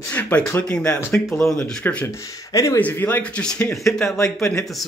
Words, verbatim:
by clicking that link below in the description. Anyways, if you like what you're seeing, hit that like button, hit the subscribe